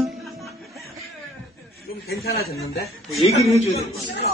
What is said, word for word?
좀 괜찮아졌는데? 얘기를 해줘야 될 것 같아요.